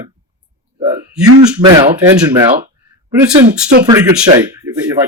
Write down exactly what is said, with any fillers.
uh, used mount, engine mount, but it's in still pretty good shape if, if I